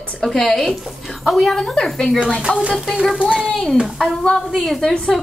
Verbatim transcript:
Okay. Oh, we have another finger link. Oh, it's a finger bling. I love these. They're so